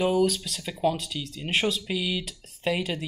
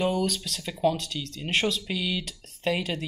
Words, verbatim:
those specific quantities, the initial speed, theta, the